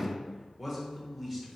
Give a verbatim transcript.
wasn't the least